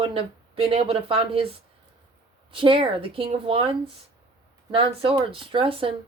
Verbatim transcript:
wouldn't have been able to find his chair, the King of Wands, nine swords, stressing.